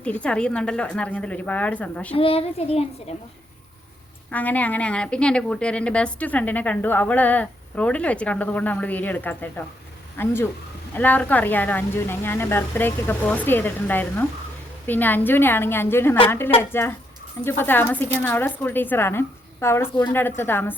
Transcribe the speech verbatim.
തിരിച്ചറിയുന്നുണ്ടല്ലോ എന്നറിഞ്ഞതിൽ ഒരുപാട് സന്തോഷം. അങ്ങനെ അങ്ങനെ അങ്ങനെ പിന്നെ എൻ്റെ കൂട്ടുകാരൻ എൻ്റെ ബെസ്റ്റ് ഫ്രണ്ടിനെ കണ്ടു. അവൾ റോഡിൽ വെച്ച് കണ്ടതുകൊണ്ട് നമ്മൾ വീഡിയോ എടുക്കാത്ത കേട്ടോ. അഞ്ജു, എല്ലാവർക്കും അറിയാമല്ലോ അഞ്ജുവിനെ. ഞാൻ ബർത്ത്ഡേക്കൊക്കെ പോസ്റ്റ് ചെയ്തിട്ടുണ്ടായിരുന്നു. പിന്നെ അഞ്ജുവിനെ ആണെങ്കിൽ അഞ്ജുവിനെ നാട്ടിൽ വെച്ചാൽ അഞ്ജു ഇപ്പോൾ താമസിക്കുന്ന അവളെ സ്കൂൾ ടീച്ചറാണ്. അപ്പോൾ അവളെ സ്കൂളിൻ്റെ അടുത്ത് താമസ